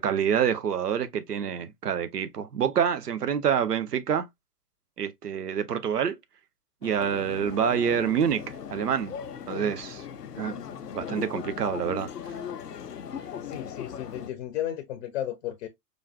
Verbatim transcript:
calidad de jugadores que tiene cada equipo. Boca se enfrenta a Benfica este, de Portugal y al Bayern Múnich, alemán. Entonces, es bastante complicado, la verdad. Sí, sí, sí, definitivamente complicado porque